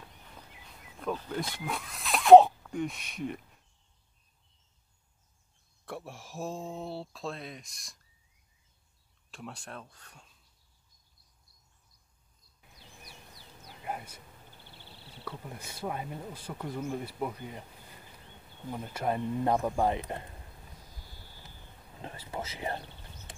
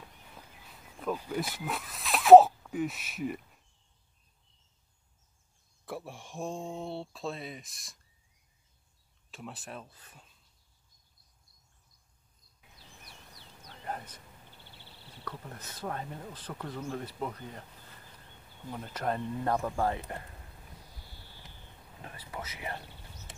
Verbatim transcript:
Fuck this. Fuck this shit. Got the whole place to myself. Right guys, there's a couple of slimy little suckers under this bush here. I'm going to try and nab a bite under this bush here.